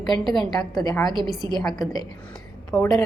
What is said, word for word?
ಗಂಟು ಗಂಟು ಆಗ್ತದೆ ಹಾಗೆ ಬಿಸಿಗೆ ಹಾಕಿದ್ರೆ. ಪೌಡರ್